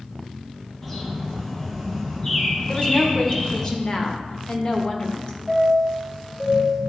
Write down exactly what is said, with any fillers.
There was no great occasion now, and no wonderment.